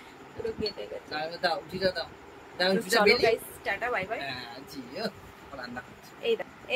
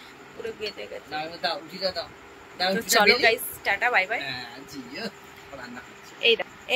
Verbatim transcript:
পুরো গেটে গেছে। দাও উঠি দাও দাও। চলো গাইস টাটা বাই বাই। হ্যাঁ জি এই